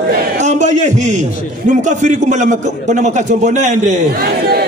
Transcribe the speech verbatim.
ambaye hii ni mkafiri kumala kuna makatombo naende